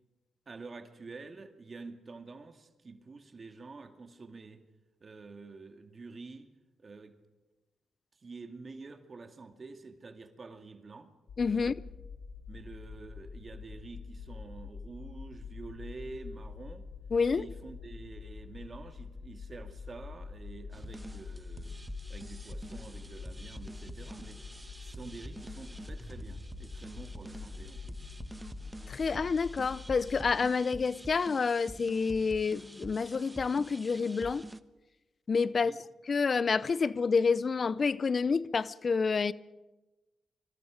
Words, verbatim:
À l'heure actuelle, il y a une tendance qui pousse les gens à consommer euh, du riz euh, qui est meilleur pour la santé, c'est-à-dire pas le riz blanc, Mhm. mais le, il y a des riz qui sont rouges, violets, marrons, et ils Oui. font des mélanges, ils, ils servent ça et avec, euh, avec du poisson, avec de la viande, et cetera. Mais ce sont des riz qui sont très très bien et très bons pour la santé aussi. Très... Ah, d'accord. Parce que à, à Madagascar, euh, c'est majoritairement que du riz blanc. Mais Oui. parce que, mais après, c'est pour des raisons un peu économiques parce que